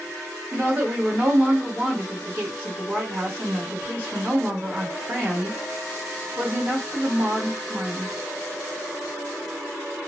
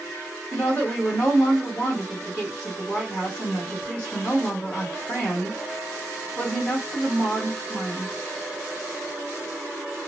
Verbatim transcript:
To know that we were no longer wanted at the gates of the White House and that the priests were no longer our friends was enough for the Maud mind.